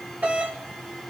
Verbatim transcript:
(no speech)